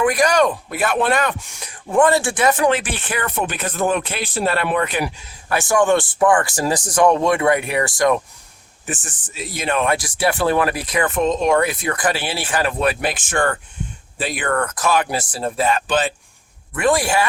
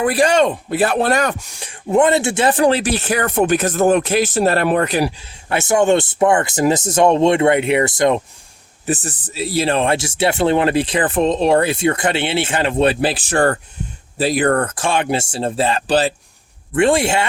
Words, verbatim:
There we go. We got one out. Wanted to definitely be careful because of the location that I'm working. I saw those sparks, and this is all wood right here. So this is, you know, I just definitely want to be careful. Or if you're cutting any kind of wood, make sure that you're cognizant of that. But really happy.